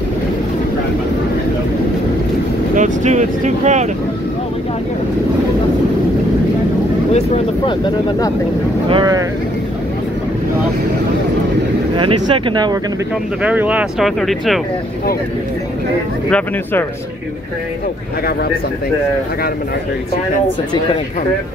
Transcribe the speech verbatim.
No, it's too, it's too crowded. Oh, we got here. At least we're in the front, better than nothing. Alright. Any second now, we're going to become the very last R thirty-two. Oh. Revenue service. Oh, I got robbed something. I got him an R thirty-two since he couldn't come.